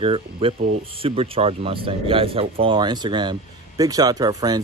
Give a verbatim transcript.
Whipple supercharged Mustang. You guys help follow our Instagram. Big shout out to our friends